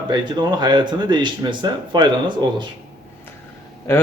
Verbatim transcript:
belki de onun hayatını değiştirmesine faydanız olur.